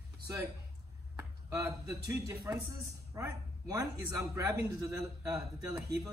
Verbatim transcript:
So uh, the two differences, right? One is I'm grabbing the De La, uh, the De La Riva